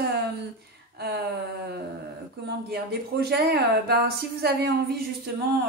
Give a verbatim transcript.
euh, euh, comment dire, des projets, euh, bah, si vous avez envie justement